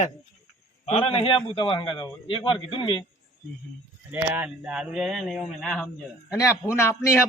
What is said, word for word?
મારે નહીં આબુ તમારા હંગા જાવ એકવાર કીધું મેં એટલે આ દારૂ લે ને એવો મે ના સમજે અને આ ફોન આપની